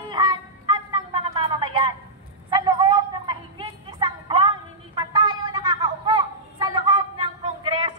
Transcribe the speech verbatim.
at ng mga mamamayan. Sa loob ng mahigit isang buwang, hindi pa tayo nakakaupo sa loob ng Kongreso.